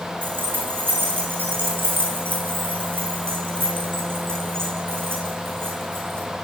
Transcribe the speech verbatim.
(no speech)